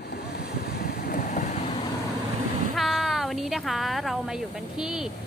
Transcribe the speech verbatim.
ค่ะวันนี้นะคะเรามาอยู่กันที่